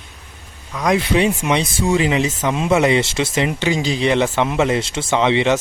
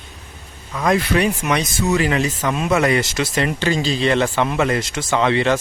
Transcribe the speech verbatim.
Hi friends, ಮೈಸೂರಿನಲ್ಲಿ ಸಂಬಳ ಎಷ್ಟು? ಸೆಂಟ್ರಿಂಗಿಗೆ ಎಲ್ಲ ಸಂಬಳ ಎಷ್ಟು? ಸಾವಿರ